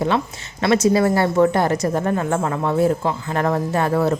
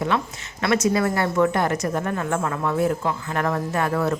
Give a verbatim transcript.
நம்ம சின்ன வெங்காயம் போட்டு அரைச்சதால நல்ல மணமாகவே இருக்கும். அதனால் வந்து அதை ஒரு